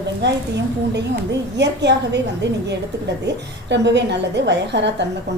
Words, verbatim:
வெங்காயத்தையும் பூண்டையும் வந்து இயற்கையாகவே வந்து நீங்கள் எடுத்துக்கிட்டது ரொம்பவே நல்லது. வயகாரா தன்மை கொண்ட